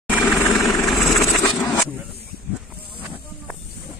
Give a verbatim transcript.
(no speech)